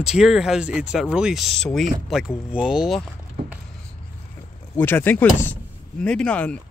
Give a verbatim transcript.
Interior has, it's that really sweet like wool, which I think was maybe not an